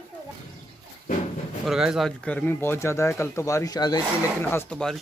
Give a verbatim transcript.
और गाइस आज गर्मी बहुत ज़्यादा है। कल तो बारिश आ गई थी लेकिन आज तो बारिश